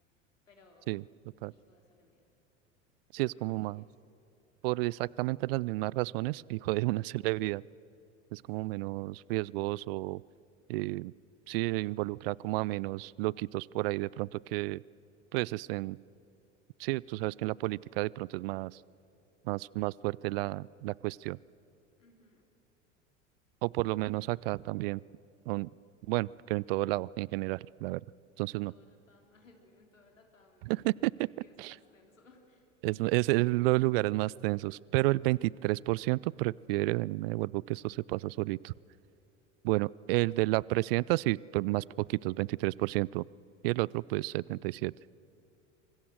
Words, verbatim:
Sí, total. Sí, es como más, por exactamente las mismas razones, hijo de una celebridad. Es como menos riesgoso, eh, sí, involucra como a menos loquitos por ahí de pronto que, pues, estén, sí, tú sabes que en la política de pronto es más, más, más fuerte la, la cuestión. O por lo menos acá también, on- bueno, que en todo lado, en general, la verdad. Entonces no. Todo Latam, ay, sí, en todo Latam dicen que es más denso. Es, es el- los lugares más tensos, pero el veintitrés por ciento prefiere, ven, me devuelvo que esto se pasa solito. Bueno, el de la presidenta sí, pues más poquitos, veintitrés por ciento, y el otro pues setenta y siete por ciento.